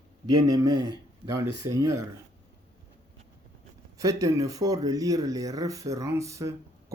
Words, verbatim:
Bien-aimés dans le Seigneur, faites un effort de lire les références